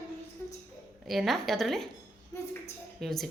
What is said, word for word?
ಏನ ಅದರಲ್ಲಿ ಮ್ಯೂಸಿಕ್